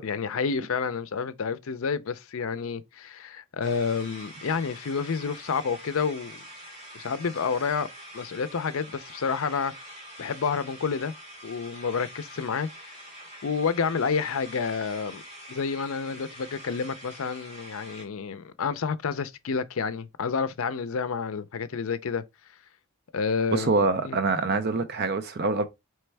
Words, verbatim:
يعني حقيقي فعلا انا مش عارف انت عرفت ازاي، بس يعني أم، يعني في بيبقى في ظروف صعبة وكده و- وساعات بيبقى ورايا مسؤوليات وحاجات، بس بصراحة انا بحب اهرب من كل ده وما بركزش معاه، واجي اعمل اي حاجة. زي ما انا أنا دلوقتي باجي اكلمك مثلا، يعني انا بصراحة كنت عايز اشتكي لك، يعني عايز اعرف اتعامل ازاي مع الحاجات اللي زي كده. بص، هو أم، انا انا عايز اقول لك حاجه بس في الاول،